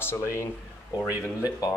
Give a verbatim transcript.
Vaseline or even lip balm.